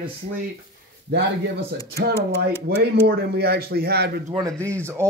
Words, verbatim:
to sleep. That'll give us a ton of light, way more than we actually had with one of these old